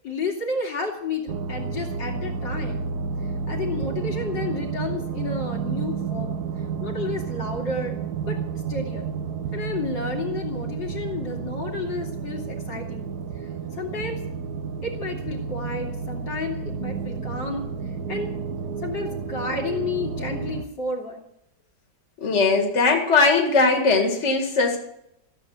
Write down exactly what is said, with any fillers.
Listening helps me to adjust at the time. I think motivation then returns in a new form, not always louder but steadier. And I am learning that motivation does not always feel exciting. Sometimes it might feel quiet, sometimes it might feel calm, and sometimes guiding me gently forward. Yes, that quiet guidance feels sus-